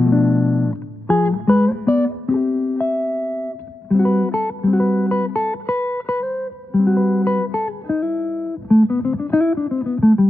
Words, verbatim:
(no speech)